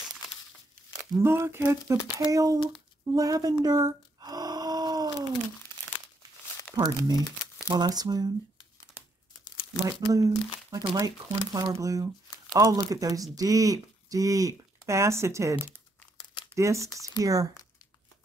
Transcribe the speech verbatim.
Look at the pale lavender. Oh, pardon me while I swoon. Light blue, like a light cornflower blue. Oh, look at those deep, deep, faceted discs here.